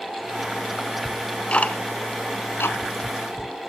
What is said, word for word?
(no speech)